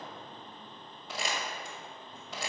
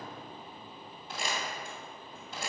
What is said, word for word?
(no speech)